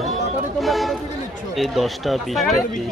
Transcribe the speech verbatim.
এই দশটা বিশটা